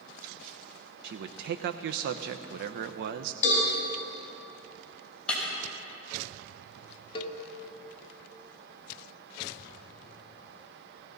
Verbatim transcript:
She would take up your subject, whatever it was,